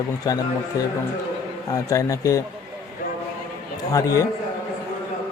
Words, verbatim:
এবং চায়নার মধ্যে এবং চায়নাকে হারিয়ে